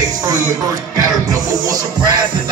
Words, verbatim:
Number one surprise.